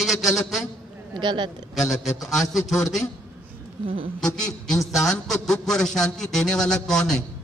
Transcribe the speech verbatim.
ये गलत है? गलत गलत है। तो आज से छोड़ दें, क्योंकि इंसान को दुख और अशांति देने वाला कौन है?